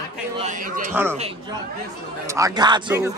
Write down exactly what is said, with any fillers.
I can't lie, A J. Hold you on. Can't drop this one, though. I got to.